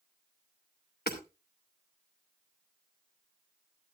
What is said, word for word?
(no speech)